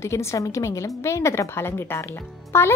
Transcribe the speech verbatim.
ശ്രമിക്കുമെങ്കിലും വേണ്ടത്ര ഫലം കിട്ടാറില്ല. പല